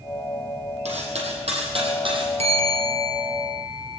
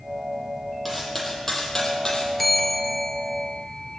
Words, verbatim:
(no speech)